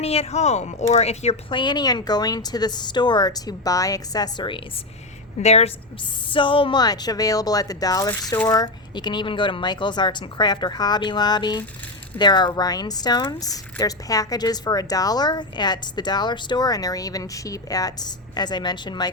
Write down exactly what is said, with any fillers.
at home, or if you're planning on going to the store to buy accessories, there's so much available at the dollar store. You can even go to Michael's Arts and Craft or Hobby Lobby. There are rhinestones. There's packages for a dollar at the dollar store, and they're even cheap at, as I mentioned, Michael's